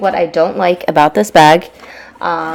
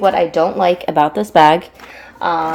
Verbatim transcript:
what I don't like about this bag. Um,